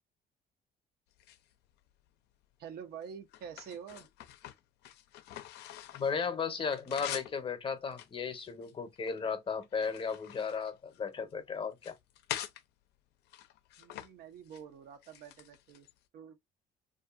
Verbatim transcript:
Hello भाई, कैसे हो? बढ़िया। बस ये अखबार लेके बैठा था, यही सुडोकू खेल रहा था, पैर या बुझा रहा था बैठे बैठे, और क्या। हम्म, मैं भी बोर हो रहा था बैठे बैठे। तो